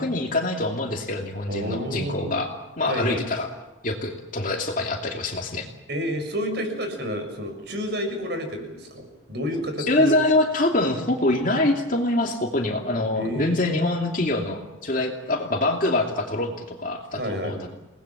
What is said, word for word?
くに行かないとは思うんですけど、日本人の人口おが。まあ、歩いてたはいはい。ら、よく友達とかに会ったりはしますね。えー、そういった人たちなら、その駐在で来られてるんですか？どういう形駐在で？は多分ほぼいないと思います、ここには。あの、全然日え本の企業の駐在、あバンクーバーとかトロントとかだと思うのはいはいはい。